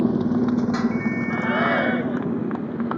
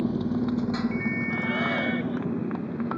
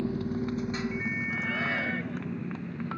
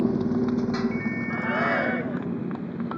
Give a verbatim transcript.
(no speech)